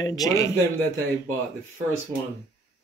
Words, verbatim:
One of them that I bought, the first one,